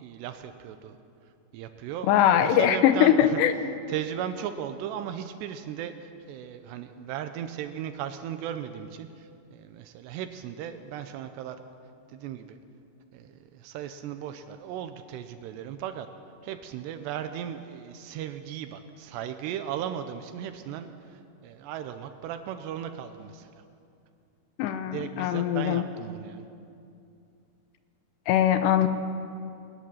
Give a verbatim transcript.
laf yapıyordu, yapıyor. Vay. O sebepten tecrübem çok oldu ama hiçbirisinde e, hani verdiğim sevginin karşılığını görmediğim için e, mesela hepsinde ben şu ana kadar dediğim gibi e, sayısını boş ver. Oldu tecrübelerim fakat hepsinde verdiğim e, sevgiyi bak, saygıyı alamadığım için hepsinden e, ayrılmak, bırakmak zorunda kaldım mesela. Hmm, Direkt bizzat ben anladım. yaptım bunu yani. Ee, an